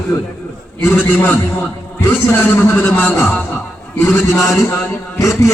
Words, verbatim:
ഇരുപത്തിമൂന്ന് P C Muhammad മാങ്ങ ഇരുപത്തിനാല് കെ പി